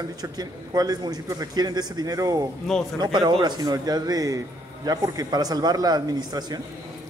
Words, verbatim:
¿Han dicho quién, cuáles municipios requieren de ese dinero? No, se no para obras, sino ya de ya porque para salvar la administración.